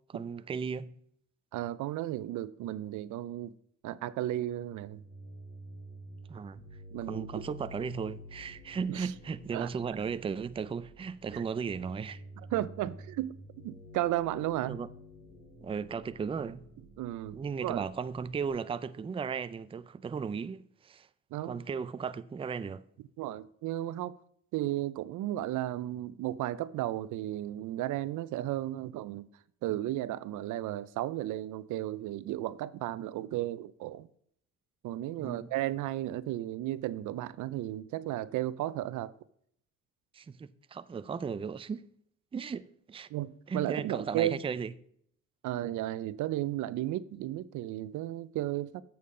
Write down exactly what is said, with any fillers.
Còn Kylie á? Ờ, con đó thì cũng được, mình thì con à, Akali nè. À, còn Mình còn súc vật đó thì thôi. Riêng con súc vật đó thì tớ tớ không tớ không có gì để nói. cao ta mạnh luôn hả? Tớ có- ờ, cao tơ cứng rồi. Ừ, Nhưng người ta rồi. bảo con con kêu là cao tơ cứng Garen, nhưng tớ tớ không đồng ý. Con Đó, kêu không cao tơ cứng Garen được. đúng rồi, nhưng mà không thì cũng gọi là một vài cấp đầu thì Garen nó sẽ hơn thôi. Còn từ cái giai đoạn mà level sáu trở lên, con kêu thì giữ khoảng cách farm là ok, cũng ổn. Còn nếu như mà Ừ. Garen hay nữa thì như tình của bạn á thì chắc là kêu khó thở thật. Khó thở, khó thở kiểu. Vâng. Mà lại thích Thế cậu giọng dạo này hay kêu. chơi gì? À, giờ này thì tớ đi lại đi mid đi mid thì tớ chơi pháp